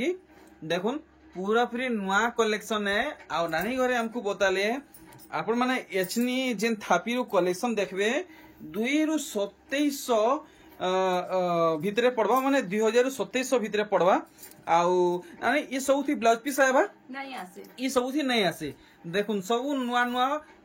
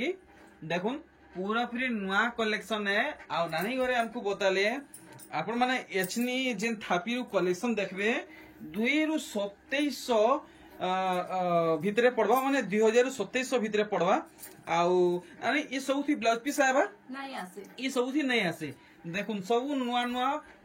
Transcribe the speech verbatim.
देखुन पूरा फिर नुआ कलेक्शन है आ नानी घरे हमको बताले आपण माने एचनी जेन थापी रो कलेक्शन देखबे दुई रु सत्ताईस सौ भितरे पड़वा माने दुई हजार सत्ताईस सौ भितरे पड़वा आउ ये सब थी ब्लाउज पीस आबा नहीं आसे ये सब थी नहीं आसे देखुन सब नुआ नुआ